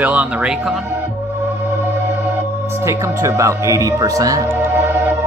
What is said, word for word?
Fill on the Raycon. Let's take them to about eighty percent.